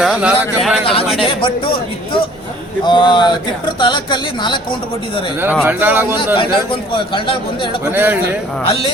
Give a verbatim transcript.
But ಇತ್ತು ಕಿಟ್ಟೂರು ತಾಲೂಕಲ್ಲಿ ನಾಲ್ಕು ಕೌಂಟರ್ ಕೊಟ್ಟಿದ್ದಾರೆ. ಕಲ್ಡಾಳ್ ಒಂದು ಎರಡು ಅಲ್ಲಿ